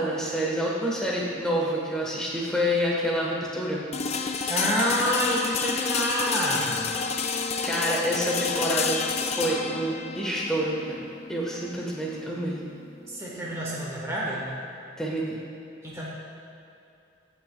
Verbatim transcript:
das séries. A última série nova que eu assisti foi aquela Ruptura. Ah, cara, essa temporada foi um estouro. Eu simplesmente amei. Você terminou a segunda temporada? Terminei. Então,